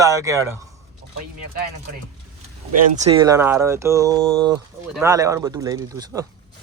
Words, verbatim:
આવ્યો કેડો પછી મેં કાંઈ ન કરે પેન્સિલ અને આરો તો ના લેવાનું બધું લઈ લીધું છે